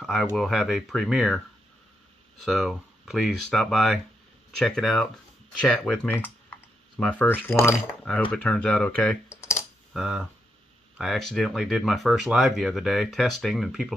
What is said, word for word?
I will have a premiere. So please stop by, check it out, chat with me. It's my first one. I hope it turns out okay. Uh, I accidentally did my first live the other day, testing, and people